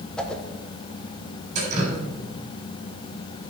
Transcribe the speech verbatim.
(no speech)